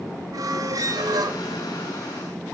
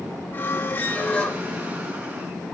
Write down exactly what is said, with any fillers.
(no speech)